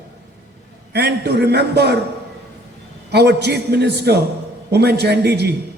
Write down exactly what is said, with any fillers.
and to remember our Chief Minister, Women Chandy ji,